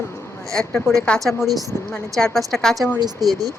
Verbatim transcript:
একটা করে কাঁচামরিচ মানে চার পাঁচটা কাঁচামরিচ দিয়ে দিই।